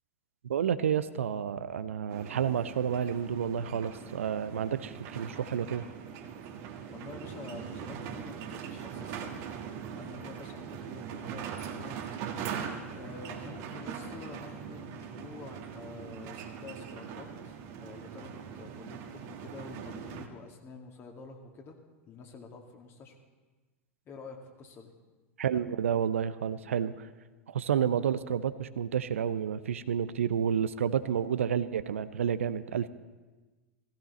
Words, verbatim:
بقول لك ايه يا اسطى؟ انا الحاله مع الشغل معايا اليومين دول والله خالص. آه، ما عندكش فكره مشروع حلو كده؟ والله يا باشا المشروع كتير مش لسه ثابت. عندك بقى تاسكات كتير وكده. آه، احنا بص هنعمل مشروع آه، بتاع سكرابات آه، لتارجت طبيب طب كده وتمريض واسنان وصيدله وكده، الناس اللي هتقف في المستشفى. ايه رايك في القصه دي؟ حلو ده والله خالص حلو. خصوصا ان موضوع السكرابات مش منتشر قوي، ما فيش منه كتير، والسكرابات الموجوده غاليه كمان، غاليه جامد الف.